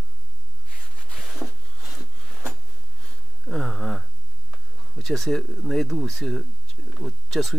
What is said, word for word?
Ага. Вот сейчас я найду все. Вот сейчас